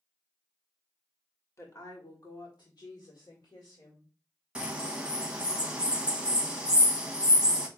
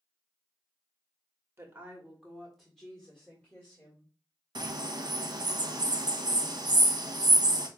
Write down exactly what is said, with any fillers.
But I will go up to Jesus and kiss him.